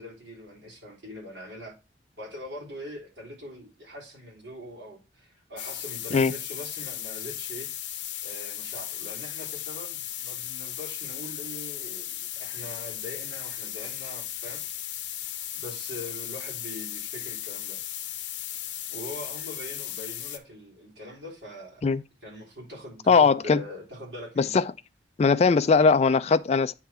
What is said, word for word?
لازم تيجي له من نسمة وتيجي نبقى نعملها، وهتبقى برضه ايه خليته يحسن من ذوقه او او يحسن من طريقه مم. لبسه، بس ما ما قالتش ايه آه، مشاعره. لان احنا كشباب ما بنرضاش نقول ايه احنا اتضايقنا واحنا زعلنا، فاهم؟ بس آه، الواحد بي- بيفتكر الكلام ده، وهو هم بينوا بينوا لك ال- الكلام ده، مم. فكان المفروض تاخد اه تاخد كان آه، تاخد بالك بس منه. إح- ما انا فاهم، بس لا لا هو انا خدت انا